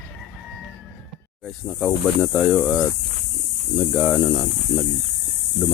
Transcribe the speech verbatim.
Guys, nakahubad na tayo at nag ano na nag